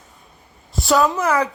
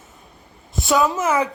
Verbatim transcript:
Some are